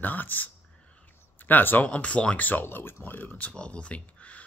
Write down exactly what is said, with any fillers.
nuts. No, so I'm flying solo with my urban survival thing.